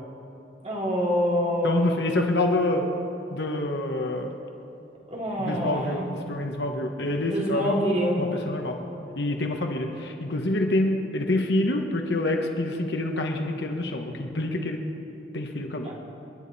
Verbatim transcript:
Então, Oh. esse é o final do, do, do Smallville, do Oh. Superman de Smallville. Ele Do se torna uma Smallville. pessoa normal. E tem uma família. Inclusive, ele tem, ele tem filho, porque o Lex pisa sem querer num carrinho de brinquedo no chão, o que implica que ele tem filho com a Lois.